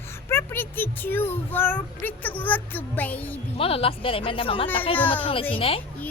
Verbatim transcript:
Pretty cute, pretty little baby. Món là last day này mình đang mà mắt ta khai luôn mà thằng này gì nè.